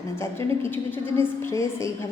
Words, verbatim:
যার জন্য কিছু কিছু জিনিস ফ্রেশ এইভাবে